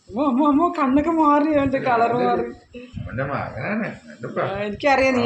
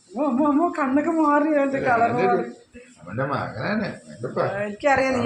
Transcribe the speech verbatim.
എനിക്കറിയാം.